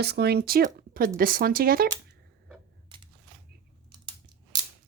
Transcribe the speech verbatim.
Just going to put this one together.